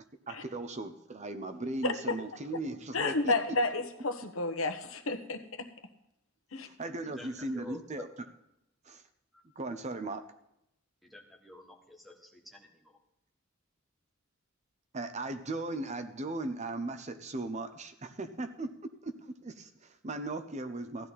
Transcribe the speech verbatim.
I could also fry my brain simultaneously. that, that is possible, yes. I don't know if you've seen the video. Go on, sorry, Mark. You don't have your Nokia thirty-three ten anymore? Uh, I don't, I don't. I miss it so much. My Nokia was my